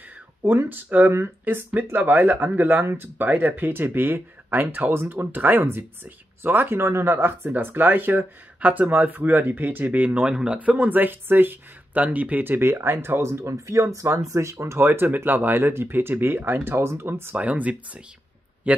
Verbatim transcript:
und ähm, ist mittlerweile angelangt bei der P T B tausenddreiundsiebzig. Soraki neunhundertachtzehn das gleiche, hatte mal früher die P T B neunhundertfünfundsechzig, dann die P T B tausendvierundzwanzig und heute mittlerweile die P T B tausendzweiundsiebzig.